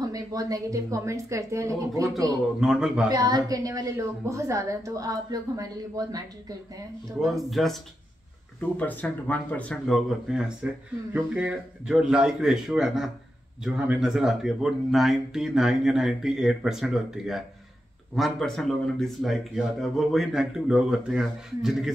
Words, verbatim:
हमें बहुत negative comments करते हैं, लेकिन वो तो नॉर्मल बात है, प्यार करने वाले लोग बहुत ज्यादा हैं, तो आप लोग हमारे लिए बहुत मैटर करते हैं। तो वो just two percent one percent लोग होते हैं ऐसे, क्योंकि जो लाइक रेशियो है ना जो हमें नजर आती है वो नाइन्टी नाइन या नाइन्टी एट परसेंट होती है। वन परसेंट लोगों ने डिसलाइक किया था, वो वही नेगेटिव लोग होते हैं जिनकी